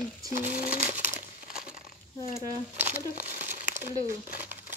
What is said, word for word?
biji, aduh, aduh,